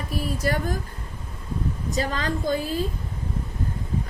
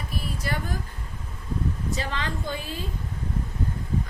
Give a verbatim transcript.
कि जब जवान कोई